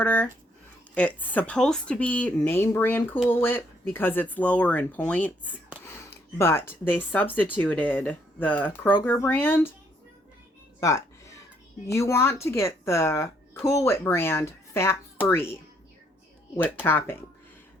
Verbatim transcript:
It's supposed to be name brand Cool Whip because it's lower in points, but they substituted the Kroger brand. But you want to get the Cool Whip brand fat-free whip topping.